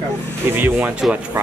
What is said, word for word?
If you want to try